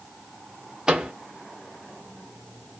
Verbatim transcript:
(no speech)